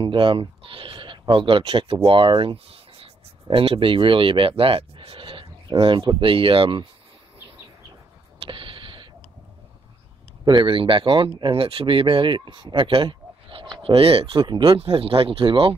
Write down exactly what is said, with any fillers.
and um, I've got to check the wiring, and to be really about that, and then put the um, put everything back on, and that should be about it. Okay, so yeah, it's looking good, hasn't taken too long.